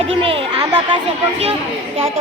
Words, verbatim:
ધીમે આંબા પાસે પહોંચ્યો ત્યાં તો